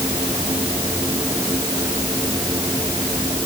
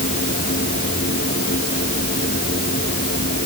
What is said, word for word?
(no speech)